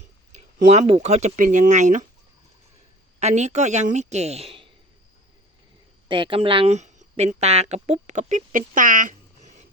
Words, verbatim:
หัวบุกเขาจะเป็นยังไงเนาะอันนี้ก็ยังไม่แก่แต่กำลังเป็นตากระปุ๊บกระปิ๊บเป็นตา